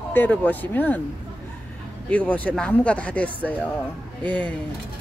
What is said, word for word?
때려 보시면 이거 보세요. 나무가 다 됐어요. 예.